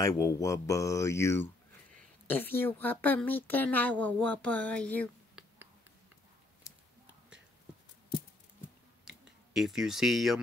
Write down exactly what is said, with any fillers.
I will wubba you. If you wubba me, then I will wubba you. If you see a